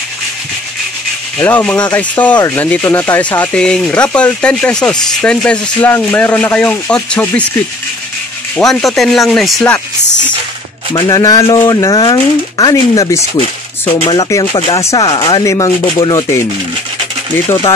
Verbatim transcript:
Hello mga ka-store, nandito na tayo sa ating raffle. Ten pesos, ten pesos lang, meron na kayong eight biscuit, one to ten lang na slots. Mananalo ng anim na biskuit. So malaki ang pag-asa, anim ang bobonotin. Dito tayo